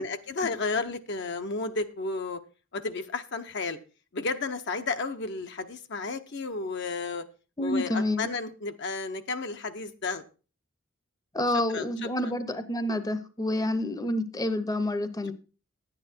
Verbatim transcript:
أكيد هيغيّر لِك مودِك و وهتبقي في أحسن حال. بجد أنا سعيدة أوي بالحديث معاكِ و وأنا كمان. وأتمنى ن نبقى نكمّل الحديث ده. آه، شكرًا، وأنا شكرًا. برضه أتمنى ده، ويعني ونتقابل بقى مرّة ش تانية.